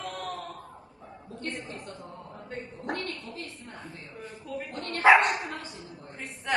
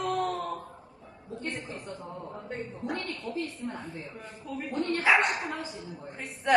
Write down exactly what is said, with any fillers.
못 끼실 게 있어서 본인이 겁이 있으면 안 돼요. 본인이 하고 싶으면 할 수 있는 거예요. 글쎄.